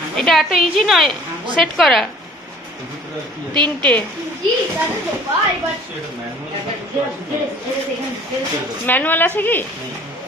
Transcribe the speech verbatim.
এটা এত ইজি নয় সেট করা তিনটে ম্যানুয়াল আছে কি